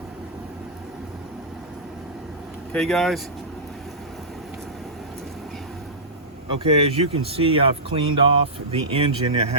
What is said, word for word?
Okay guys, okay, as you can see, I've cleaned off the engine. It